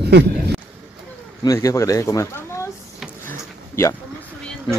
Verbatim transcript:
Me dijiste para que le deje comer. Vamos. Ya.